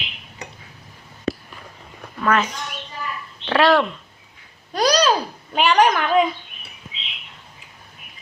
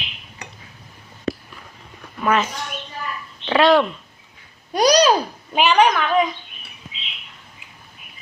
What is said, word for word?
มาเริ่มอืมแมวเลยมาเลย